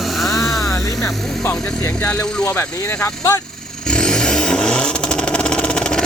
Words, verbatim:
อ่ารีแมปพุ่งป่องจะเสียงจะเร็วรัวแบบนี้นะครับเบิ้ล